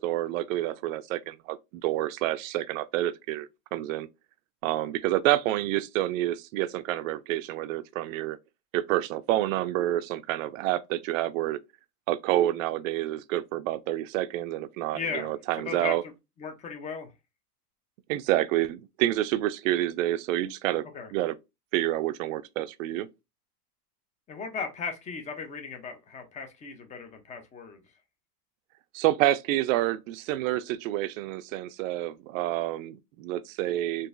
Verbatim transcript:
door. Luckily, that's where that second door slash second authenticator comes in. Um, because at that point, you still need to get some kind of verification, whether it's from your, your personal phone number, some kind of app that you have where a code nowadays is good for about thirty seconds. And if not, yeah, you know, it times out. Work pretty well. Exactly. Things are super secure these days. So you just gotta, okay. gotta figure out which one works best for you. And what about passkeys? I've been reading about how passkeys are better than passwords. So passkeys are similar situations in the sense of, um, let's say,